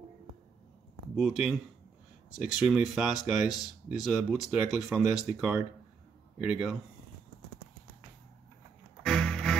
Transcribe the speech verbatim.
Booting, it's extremely fast, guys. This uh, boots directly from the S D card. Here you go.